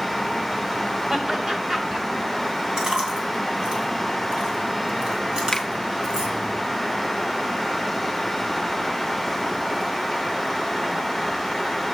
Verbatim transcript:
(no speech)